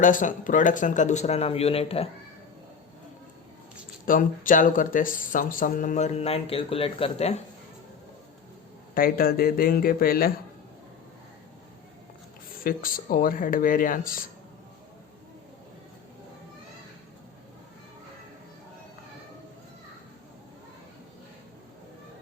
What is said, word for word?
Production का दूसरा नाम यूनिट है। तो हम चालू करते हैं, सम सम नंबर नाइन कैलकुलेट करते हैं। टाइटल दे देंगे पहले फिक्स ओवरहेड वेरिएंस।